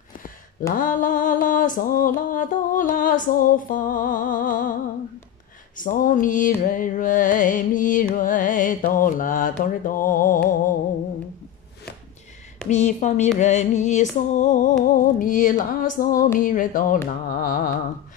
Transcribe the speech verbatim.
啦啦啦嗦啦哆啦嗦发，嗦咪瑞瑞咪瑞哆啦哆瑞哆，咪发咪瑞咪嗦咪啦嗦咪瑞哆啦。